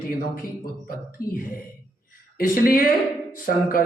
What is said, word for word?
गेंदों की उत्पत्ति है। इसलिए संकर